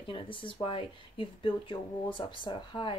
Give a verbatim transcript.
You know, this is why you've built your walls up so high.